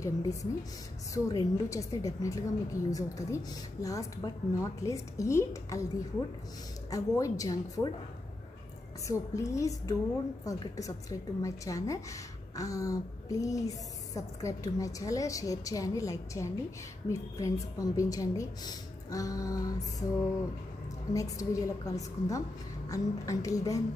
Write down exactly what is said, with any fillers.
రెమెడీస్ని. So రెండు చేస్తే డెఫినెట్లీగా మీకు యూజ్ అవుతుంది. Last but not least, eat healthy food, avoid junk food. So please don't forget to subscribe to my channel. Please subscribe to my channel, share చేయండి, like చేయండి, మీ ఫ్రెండ్స్కి పంపించండి. So next వీడియోలో కలుసుకుందాం. Until then